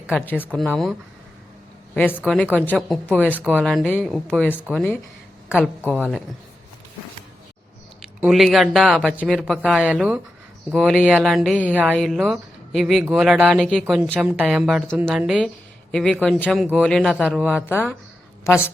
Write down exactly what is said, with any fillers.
Cut చేసుకున్నాము వేసుకొని కొంచెం ఉప్పు వేసుకోవాలండి. ఉప్పు వేసుకొని కలుపుకోవాలి. ఉల్లిగడ్డ పచ్చిమిరపకాయలు గోలియాలండి ఈ ఆయిల్లో. ఇవి గోలడానికి కొంచెం టైం పడుతుందండి. ఇవి కొంచెం గోలిన తర్వాత పసుపు